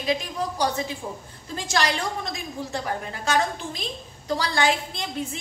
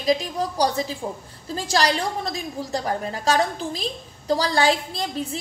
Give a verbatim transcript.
negative হোক positive হোক, তুমি চাইলেও কোনোদিন ভুলতে পারবে না, কারণ তুমি তোমার লাইফ নিয়ে বিজি